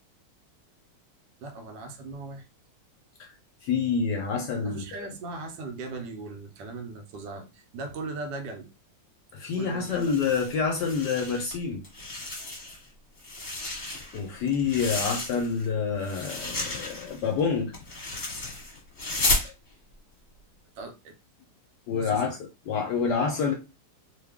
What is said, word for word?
لا هو العسل نوع واحد، في عسل مفيش حاجه اسمها عسل جبلي والكلام الفظاع ده، كل ده دجل. في عسل في عسل برسيم، وفي عسل بابونج، وعسل والعسل